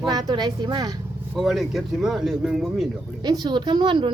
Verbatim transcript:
ว่าตัวใดสิมาเพราะว่าเลขเจ็ดสิมาเลขหนึ่งบ่มีดอกเลยเป็นสูตรคำนวณ